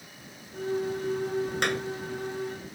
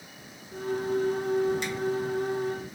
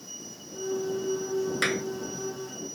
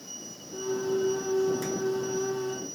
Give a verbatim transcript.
(no speech)